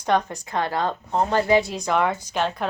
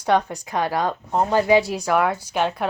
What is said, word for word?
stuff is cut up. All my veggies are. Just gotta cut